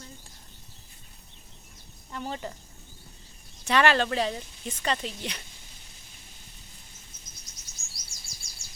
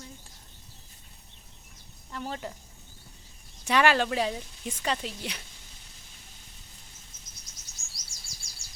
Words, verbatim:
આ મોટર ઝારા લબડ્યા હિસકા થઈ ગયા.